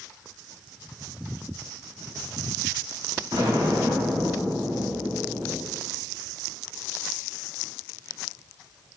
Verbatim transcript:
(no speech)